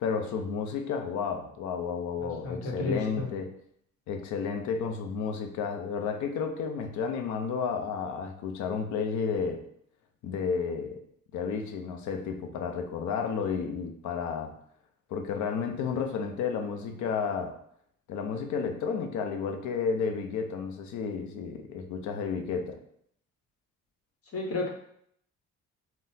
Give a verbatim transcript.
Pero sus músicas, wow, wow, wow, wow, wow, Bastante triste. excelente, excelente con sus músicas. De verdad que creo que me estoy animando a, a- a escuchar un playlist de, de, de Avicii, no sé, tipo para recordarlo y, y para, porque realmente es un referente de la música, de la música electrónica, al igual que David Guetta. No sé si, si escuchas David Guetta. Sí, creo